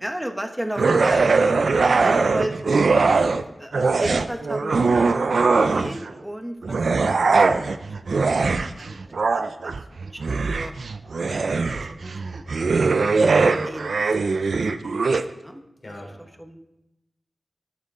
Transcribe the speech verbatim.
Ja, du warst ja noch bei Rheinholz und, äh, Innenstadt habe ich noch nicht gesehen und was habe ich noch gesehen? Was ist das? Fitnessstudio. Ne? Ja. Das ist doch schon